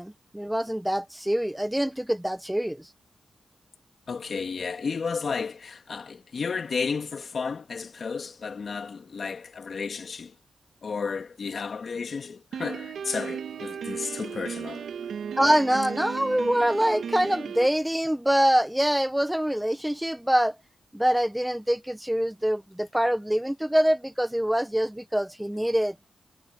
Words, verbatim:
It wasn't that serious. I didn't took it that serious. Okay, yeah. It was like uh, you were dating for fun, I suppose, but not like a relationship. Or do you have a relationship? Sorry, if this is too personal. Oh no, no, we were like kind of dating, but yeah, it was a relationship, but but I didn't take it serious the the part of living together because it was just because he needed.